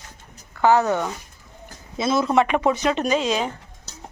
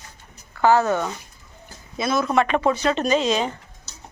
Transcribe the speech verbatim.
కాదు ఎందుకు ఊరికి మట్లో పొడిచినట్టుంది